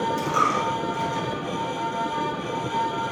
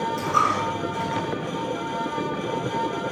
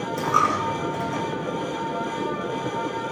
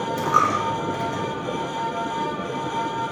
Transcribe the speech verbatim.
(no speech)